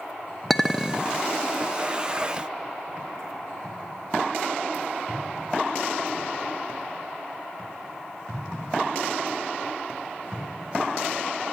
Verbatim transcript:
(no speech)